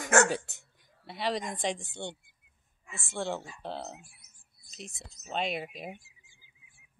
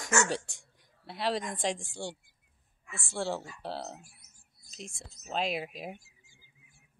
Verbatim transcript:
turbot. And I have it inside this little, this little uh, piece of wire here.